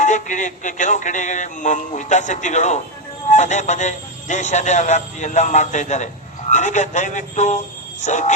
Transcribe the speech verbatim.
ಇದೇ ಕೆಲವು ಕಿಡಿ ಹಿತಾಸಕ್ತಿಗಳು ಪದೇ ಪದೇ ದೇಶದ ವ್ಯಾಪ್ತಿ ಎಲ್ಲ ಮಾಡ್ತಾ ಇದ್ದಾರೆ. ಇದಕ್ಕೆ ದಯವಿಟ್ಟು